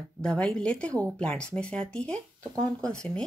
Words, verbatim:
दवाई लेते हो प्लांट्स में से आती है, तो कौन कौन से में